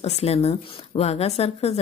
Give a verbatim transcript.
असल्यानं वाघासारखं